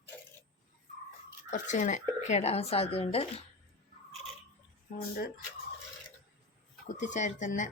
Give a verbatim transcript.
കുറച്ചിങ്ങനെ കേടാവാൻ സാധ്യതയുണ്ട്. അതുകൊണ്ട് കുത്തിച്ചാരി തന്നെ